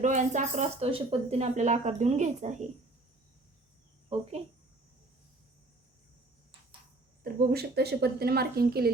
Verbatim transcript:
डोळ्यांचा आकार असतो अशा पद्धतीने आपल्याला आकार देऊन घ्यायचा आहे. ओके, तर बघू शकता अशा पद्धतीने मार्किंग केलेली